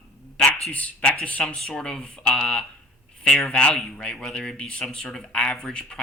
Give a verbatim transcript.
back to back to some sort of uh, fair value, right? Whether it be some sort of average price